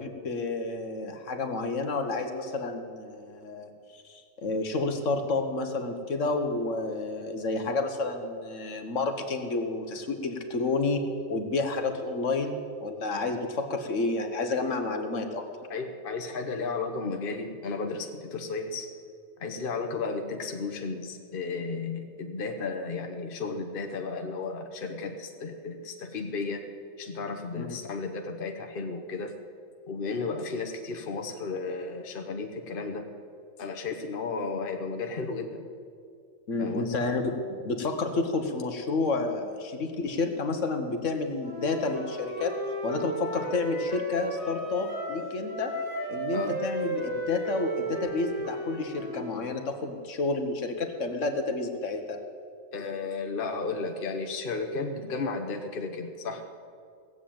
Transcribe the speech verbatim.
بحاجة معينة، ولا عايز مثلا آه، شغل ستارت اب مثلا كده، وزي حاجة مثلا آه، ماركتينج وتسويق إلكتروني وتبيع حاجات اونلاين، ولا عايز بتفكر في ايه؟ يعني عايز اجمع معلومات اكتر. عايز عايز حاجة ليها علاقة بمجالي، أنا بدرس كمبيوتر ساينس. عايز ليها علاقة بقى بالتك سولوشنز، الداتا، يعني شغل الداتا بقى اللي هو شركات تست- تستفيد بيا عشان تعرف إنها مم. تستعمل الداتا بتاعتها حلو وكده. وبما إن بقى في ناس كتير في مصر آه، شغالين في الكلام ده، أنا شايف إن هو هيبقى مجال حلو جدا. فاهم مم. انت قصدي؟ يعني بت- بتفكر تدخل في مشروع شريك لشركة مثلا بتعمل داتا للشركات، ولا انت بتفكر تعمل شركة ستارت اب ليك انت، ان انت آه. تعمل الداتا والداتا بيز بتاع كل شركة معينة، تاخد شغل من شركات وتعمل لها الداتا بيز بتاعتها؟ آه لا، هقول لك، يعني الشركات بتجمع الداتا كده كده صح.